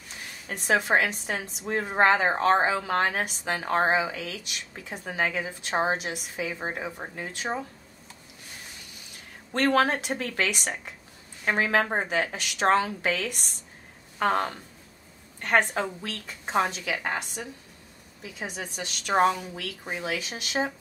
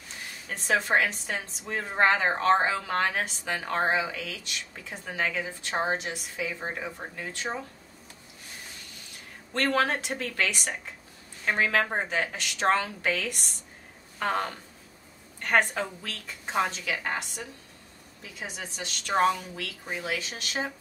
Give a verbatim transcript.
And so, for instance, we would rather R O minus than R O H because the negative charge is favored over neutral. We want it to be basic. And remember that a strong base um, has a weak conjugate acid because it's a strong, weak relationship.